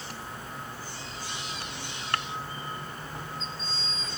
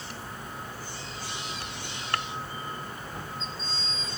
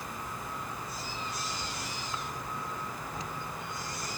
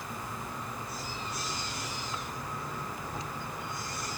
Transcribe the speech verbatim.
(no speech)